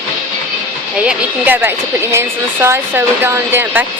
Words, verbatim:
Okay, yep, you can go back to put your hands on the side. So we're going down back